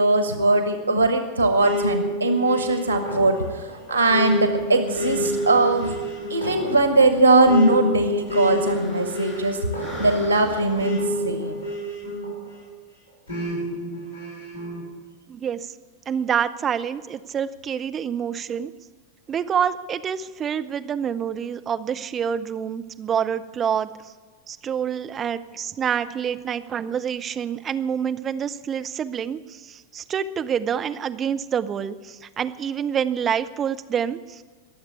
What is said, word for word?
worried, worried thoughts and emotional support and exist uh, even when there are no daily calls and messages, the love remains same. Yes, and that silence itself carry the emotion because it is filled with the memories of the shared rooms, borrowed cloth, stroll at snack, late night conversation, and moment when the sli- sibling stood together and against the world. And even when life pulls them